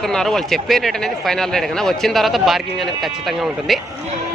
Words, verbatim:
వాళ్ళు చెప్పే రేట్ అనేది ఫైనల్ రేట్ కన్నా వచ్చిన తర్వాత బార్గింగ్ అనేది ఖచ్చితంగా ఉంటుంది.